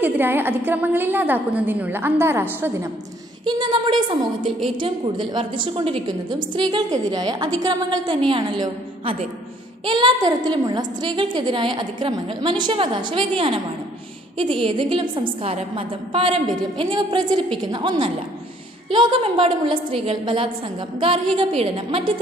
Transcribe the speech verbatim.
െതിരായ അതിക്രമങ്ങൾ ഇല്ലാതാക്കുന്നതിനുള്ള അന്താരാഷ്ട്ര ദിനം. ഇന്ന് നമ്മുടെ സമൂഹത്തിൽ ഏറ്റവും കൂടുതൽ വർദ്ധിച്ചുകൊണ്ടിരിക്കുന്നതും സ്ത്രീകൾക്കെതിരായ അതിക്രമങ്ങൾ തന്നെയാണല്ലോ. അതെ, എല്ലാ തരത്തിലുമുള്ള സ്ത്രീകൾക്കെതിരായ അതിക്രമങ്ങൾ മനുഷ്യാവകാശ വ്യതിയാനമാണ്. ഇത് ഏതെങ്കിലും സംസ്കാരം, മതം, പാരമ്പര്യം എന്നിവ പ്രചരിപ്പിക്കുന്ന ഒന്നല്ല. ലോകമെമ്പാടുമുള്ള സ്ത്രീകൾ ബലാത്സംഗം, ഗാർഹിക പീഡനം, മറ്റ്